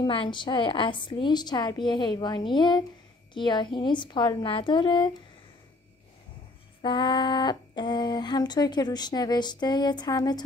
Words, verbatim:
منشأ اصلیش چربی حیوانیه، گیاهی نیست، پالم نداره و همطور که روش نوشته یه طعم